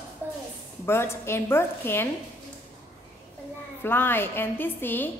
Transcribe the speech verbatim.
Birds. Birds and birds can fly. fly. And this is